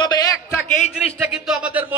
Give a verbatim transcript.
তবে এক থাকে, এই জিনিসটা কিন্তু আমাদের